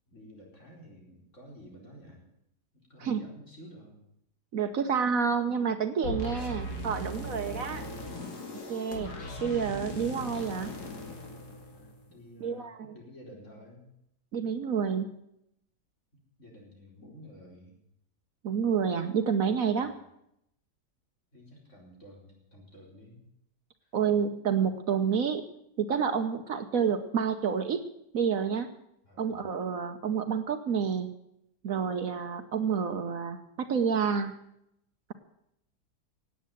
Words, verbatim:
Đi du lịch Thái thì có gì mình nói vậy? Có hướng dẫn xíu được không? Được chứ sao không, nhưng mà tính tiền nha, gọi đúng người rồi đó. Ok, bây giờ đi với ai vậy? Đi Đi với ờ, ai? đi với gia đình thôi. Đi mấy người? Gia đình thì bốn người. Bốn người à? Đi tầm mấy ngày đó? Đi chắc tầm tuần, tầm tuần đi. Ôi, tầm một tuần ý thì chắc là ông cũng phải chơi được ba chỗ là ít. Bây giờ nhá, Ờ, ông ở ông ở Bangkok nè, rồi à, ông ở à, Pattaya,